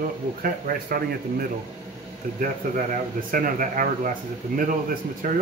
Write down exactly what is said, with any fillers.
We'll cut right starting at the middle. The depth of that, the center of that hourglass is at the middle of this material.